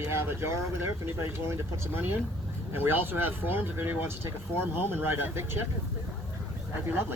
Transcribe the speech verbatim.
We have a jar over there if anybody's willing to put some money in. And we also have forms if anybody wants to take a form home and write a big check. That'd be lovely.